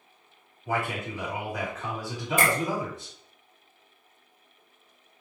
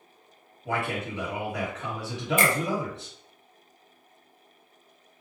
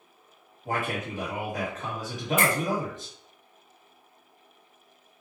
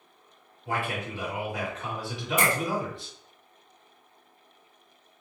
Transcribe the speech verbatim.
Why can't you let all that come as it does with others?